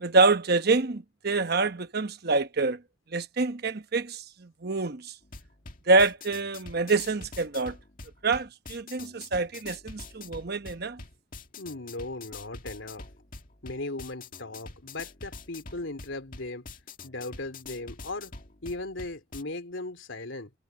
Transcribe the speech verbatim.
Without judging, their heart becomes lighter. Listening can fix wounds that uh, medicines cannot. Raj, do you think society listens to women enough? No, not enough. Many women talk, but the people interrupt them, doubt them, or even they make them silent.